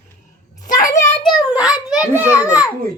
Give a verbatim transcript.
Sana adım Nadve.